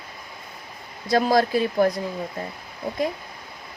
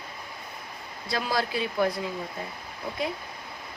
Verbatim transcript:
जब mercury poisoning होता है। ओके।